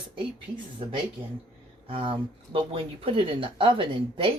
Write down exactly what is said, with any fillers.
eight pieces of bacon. Um, but when you put it in the oven and bake